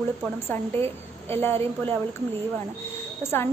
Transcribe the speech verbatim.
സ്കൂളിൽ പോകണം. സൺഡേ എല്ലാവരെയും പോലെ അവൾക്കും ലീവാണ്. അപ്പോൾ സൺഡേ